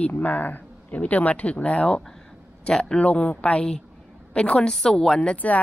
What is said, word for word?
หินมาเดี๋ยวพี่เตอร์มาถึงแล้วจะลงไปเป็นคนสวนนะจ๊ะ